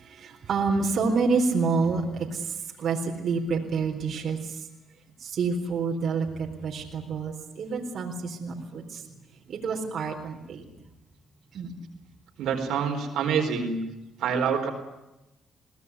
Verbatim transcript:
Um, so many small, exquisitely prepared dishes, seafood, delicate vegetables, even some seasonal fruits. It was art on plate. That sounds amazing. I love